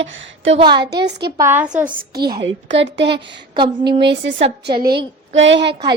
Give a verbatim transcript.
तो वो आते हैं उसके पास और उसकी हेल्प करते हैं। कंपनी में से सब चले गए हैं, खाली